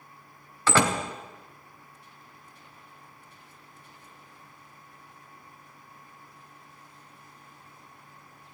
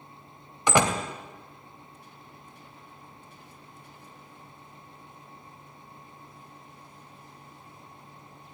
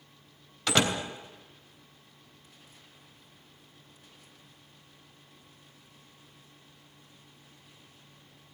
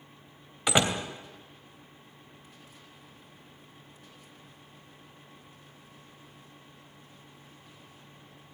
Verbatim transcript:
(no speech)